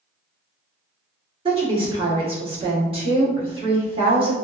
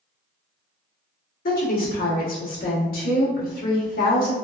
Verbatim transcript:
Such of these pirates will spend two or three thousand